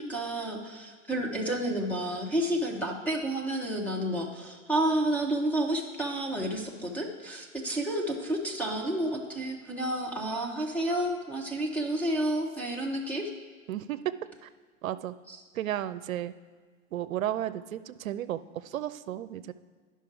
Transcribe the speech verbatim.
그러니까 별로 예전에는 막 회식을 나 빼고 하면은 나는 막 아, 나 너무 가고 싶다 막 이랬었거든? 근데 지금은 또 그렇지도 않은 것 같아. 그냥 아, 하세요? 아, 재밌게 노세요. 그냥 이런 느낌? 맞아. 그냥 이제 뭐 뭐라고 해야 되지? 좀 재미가 없, 없어졌어. 이제